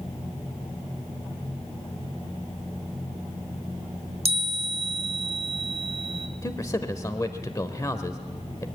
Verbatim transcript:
Too precipitous on which to build houses,